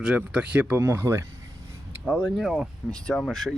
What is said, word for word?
вже птахи помогли. Але ні, о, місцями ще